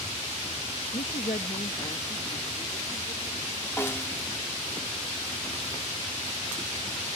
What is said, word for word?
This is red home time.